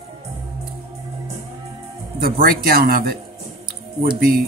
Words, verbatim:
the breakdown of it would be